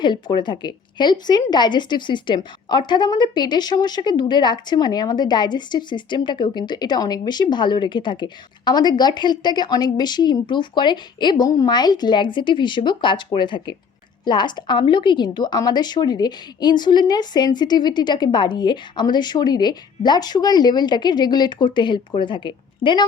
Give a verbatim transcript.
Help করে থাকে। Helps in digestive system, অর্থাৎ আমাদের পেটের সমস্যাকে দূরে রাখছে মানে আমাদের ডাইজেস্টিভ সিস্টেমটাকেও কিন্তু এটা অনেক বেশি ভালো রেখে থাকে। আমাদের গাট হেলথটাকে অনেক বেশি ইমপ্রুভ করে এবং মাইল্ড ল্যাক্সেটিভ হিসেবেও কাজ করে থাকে। লাস্ট, আমলকি কিন্তু আমাদের শরীরে ইনসুলিনের সেন্সিটিভিটিটাকে বাড়িয়ে আমাদের শরীরে ব্লাড সুগার লেভেলটাকে রেগুলেট করতে হেল্প করে থাকে। দেন